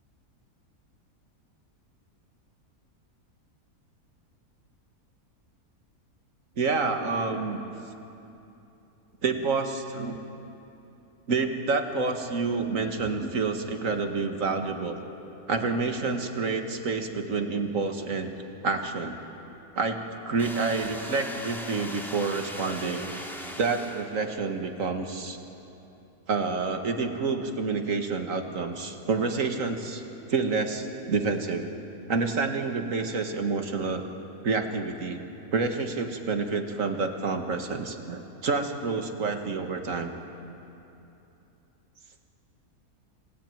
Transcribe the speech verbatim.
Yeah, um, they paused. They, that pause you mentioned feels incredibly valuable. Affirmations create space between impulse and action. I, cre- I reflect briefly before responding. That reflection becomes, uh, it improves communication outcomes. Conversations feel less defensive. Understanding replaces emotional reactivity. Relationships benefit from that calm presence. Trust grows quietly over time.